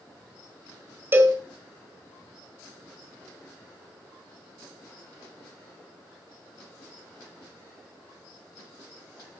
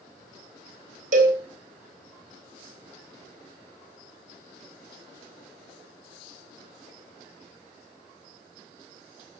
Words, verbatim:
(no speech)